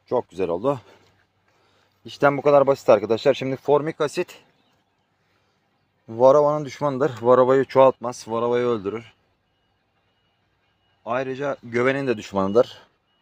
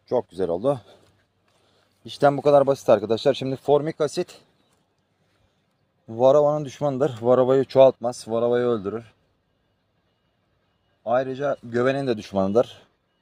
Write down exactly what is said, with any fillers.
Çok güzel oldu. İşten bu kadar basit arkadaşlar. Şimdi formik asit varavanın düşmanıdır. Varavayı çoğaltmaz. Varavayı öldürür. Ayrıca gövenin de düşmanıdır.